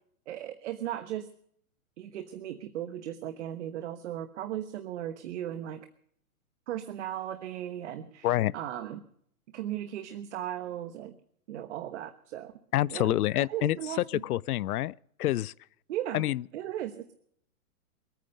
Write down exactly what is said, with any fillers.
it's not just you get to meet people who just like anime, but also are probably similar to you in like personality and Right. um, communication styles and you know all that. So yeah, Absolutely, I and think and it's been it's such a awesome. cool thing, right? 'Cause, I Yeah, mean it is. It's